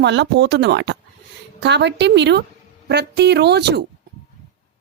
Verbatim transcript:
వల్ల పోతుందన్నమాట. కాబట్టి మీరు ప్రతిరోజు